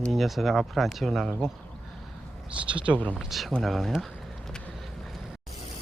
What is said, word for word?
이 녀석은 앞으로 안 치고 나가고 수초 쪽으로만 치고 나가네요.